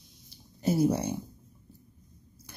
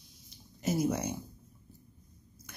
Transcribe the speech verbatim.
Anyway,